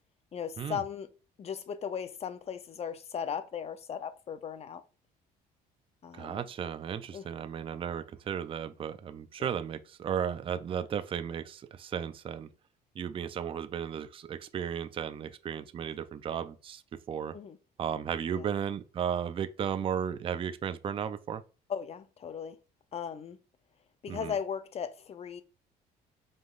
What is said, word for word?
You know, Mm. some just with the way some places are set up, they are set up for burnout. Um, Gotcha. Interesting. I mean, I never considered that, but I'm sure that makes or uh, that that definitely makes sense. And you being someone who's been in this ex- experience and experienced many different jobs before, mhm, um, have you yeah. been a victim or have you experienced burnout before? Oh, yeah, totally. Um, because I Hmm. worked at three